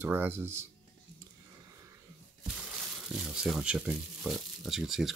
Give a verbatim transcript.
Durazes. You know, save on shipping, but as you can see, it's